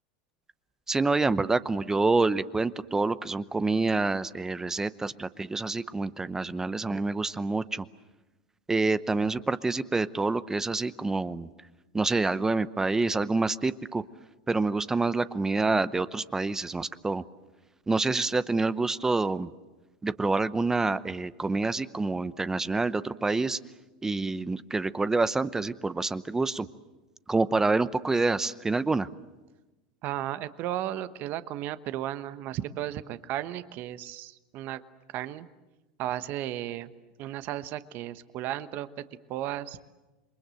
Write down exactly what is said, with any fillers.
Sí, no, Ian, ¿verdad? Como yo le cuento todo lo que son comidas, eh, recetas, platillos así como internacionales, a mí me gustan mucho. Eh, también soy partícipe de todo lo que es así como, no sé, algo de mi país, algo más típico, pero me gusta más la comida de otros países, más que todo. No sé si usted ha tenido el gusto de probar alguna eh, comida así como internacional de otro país y que recuerde bastante, así, por bastante gusto, como para ver un poco de ideas. ¿Tiene alguna? Ah, he probado lo que es la comida peruana, más que todo el seco de carne, que es una carne a base de una salsa que es culantro, petipoas